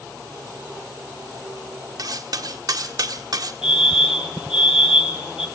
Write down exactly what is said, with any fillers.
(no speech)